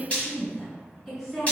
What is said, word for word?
Exactly.